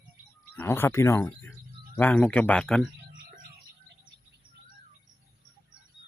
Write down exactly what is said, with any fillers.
เอาครับพี่น้องว่างนกกระบาดกัน